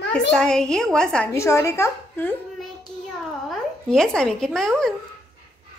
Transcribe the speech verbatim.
हिस्सा है ये. Was Auntie Sharika? Hmm? Make it on. Yes, I make it my own.